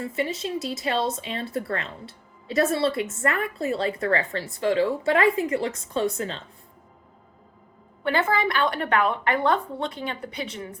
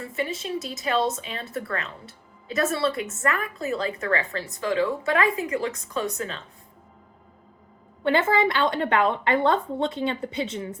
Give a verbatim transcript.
finishing details and the ground. It doesn't look exactly like the reference photo, but I think it looks close enough. Whenever I'm out and about, I love looking at the pigeons